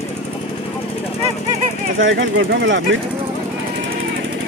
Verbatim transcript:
আচ্ছা এখন গ্ৰন্থমেলা